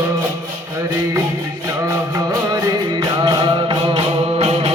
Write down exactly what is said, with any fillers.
Hare Krishna Hare Rama